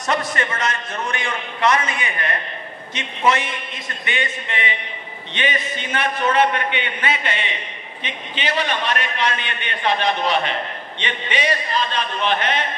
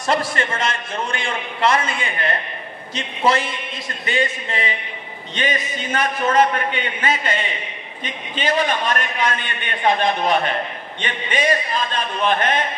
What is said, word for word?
सबसे बड़ा जरूरी और कारण ये है कि कोई इस देश में ये सीना चौड़ा करके न कहे कि केवल हमारे कारण ये देश आजाद हुआ है। ये देश आजाद हुआ है